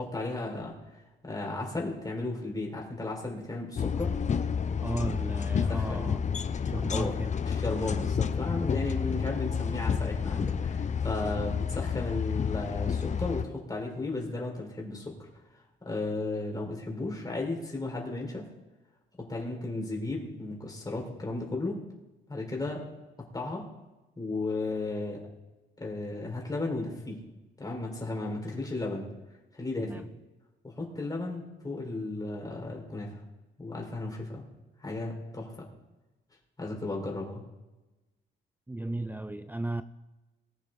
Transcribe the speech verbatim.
تحط عليها آه، عسل تعمله في البيت. عارف انت العسل بتعمل بالسكر؟ اه ال- مسخن. اه اه الشربات بالظبط. فاهم؟ يعني مش عارف بنسميه عسل احنا عندنا. فبتسخن ال- السكر وتحط عليه فوقيه، بس ده لو انت بتحب السكر. آه لو بتحبوش عادي تسيبه لحد ما ينشف. حط عليه ممكن زبيب ومكسرات والكلام ده كله. بعد كده قطعها و آه، هات لبن ودفيه. تمام، ما تسخ- ما ما تغليش اللبن، خليه دافي. تمام. وحط اللبن فوق ال- الكنافة، وألف هنا وشفا. حاجة تحفة، عايزك تبقى تجربها. جميل أوي. أنا